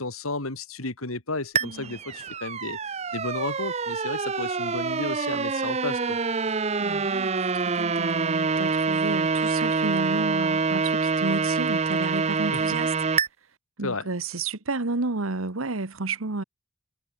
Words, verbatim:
ensemble, même si tu les connais pas et c'est comme ça que des fois tu fais quand même des des bonnes rencontres. Mais c'est vrai que ça pourrait être une bonne idée aussi à mettre ça en place, quoi. C'est vrai. Donc heu, c'est super, non, non, heu, ouais, franchement, heu